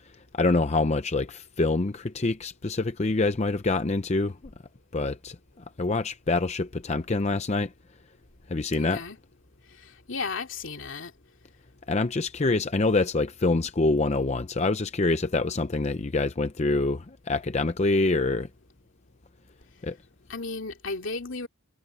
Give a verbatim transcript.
I don't know how much like film critique specifically you guys might have gotten into, but I watched Battleship Potemkin last night. Have you seen okay. that? Yeah, I've seen it. And I'm just curious, I know that's like film school one oh one, so I was just curious if that was something that you guys went through academically or... I mean, I vaguely